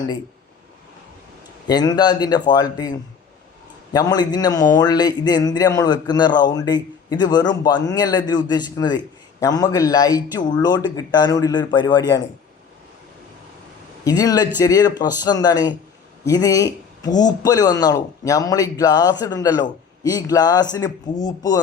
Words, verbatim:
എന്താ ഇതിൻ്റെ ഫാൾട്ട്? നമ്മൾ ഇതിൻ്റെ മുകളിൽ ഇത് എന്തിനാ നമ്മൾ വെക്കുന്ന റൗണ്ട്? ഇത് വെറും ഭംഗിയല്ല ഇതിൽ ഉദ്ദേശിക്കുന്നത്. നമുക്ക് ലൈറ്റ് ഉള്ളോട്ട് കിട്ടാനൂടിയുള്ളൊരു പരിപാടിയാണ്. ഇതിലുള്ള ചെറിയൊരു പ്രശ്നം എന്താണ്? ഇത് പൂപ്പൽ വന്നാളൂ. നമ്മൾ ഈ ഗ്ലാസ് ഇടുണ്ടല്ലോ, ഈ ഗ്ലാസ്സിന് പൂപ്പ്